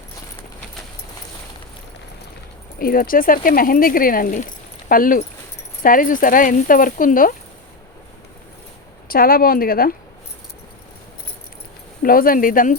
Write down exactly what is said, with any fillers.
ఇది వచ్చేసరికి మెహందీ గ్రీన్ అండి పళ్ళు. శారీ చూసారా ఎంత వర్క్ ఉందో, చాలా బాగుంది కదా. బ్లౌజ్ అండి ఇదంతా